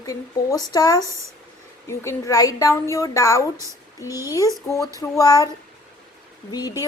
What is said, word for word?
You can post us. You can write down your doubts. Please go through our video.